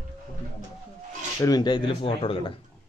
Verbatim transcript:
ഒരു മിനിറ്റ് ഇതിൽ ഫോട്ടോ എടുക്കട്ടെ.